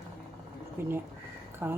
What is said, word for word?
പിന്നെ